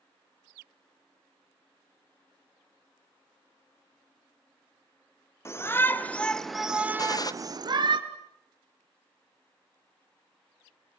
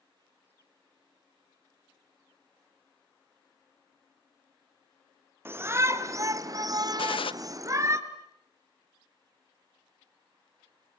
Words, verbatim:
(no speech)